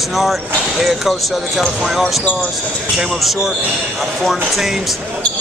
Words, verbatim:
Hart, head coach, Southern California All-Stars. Came up short out of four hundred teams.